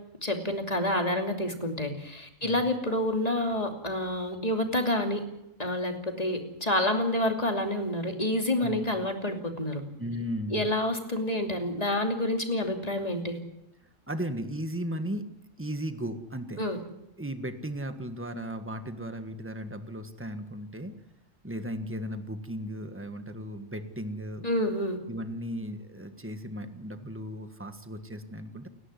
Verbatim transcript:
చెప్పిన కథ ఆధారంగా తీసుకుంటే. ఇలాగ ఇప్పుడు ఉన్న ఆహ్, యువత గాని ఆహ్, లేకపోతే చాలా మంది వరకు అలానే ఉన్నారు. ఈజీ హ్మ్. మనీకి అలవాటు పడిపోతున్నారు. హ్మ్. ఎలా వస్తుంది ఏంటని దాని గురించి మీ అభిప్రాయం ఏంటి? అదే అండి. ఈజీ మనీ, ఈజీ గో అంతే. హ్మ్. ఈ బెట్టింగ్ యాప్‌ల ద్వారా, వాటి ద్వారా, వీటి ద్వారా డబ్బులొస్తాయనుకుంటే, లేదా ఇంకేదైనా బుకింగ్ ఏమంటారు బెట్టింగ్ హ్మ్. హ్మ్. ఇవన్నీ ఆహ్, చేసి మ డబ్బులు ఫాస్ట్‌గా వచ్చేస్తున్నాయనుకుంటే